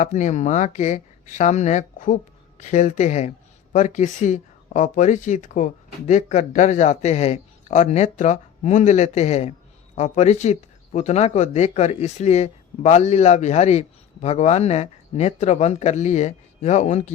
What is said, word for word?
अपनी माँ के सामने खूब खेलते हैं, पर किसी अपरिचित को देखकर डर जाते हैं और नेत्र मूंद लेते हैं। अपरिचित पूतना को देखकर इसलिए बाल लीला बिहारी भगवान ने नेत्र बंद कर लिए। यह उनकी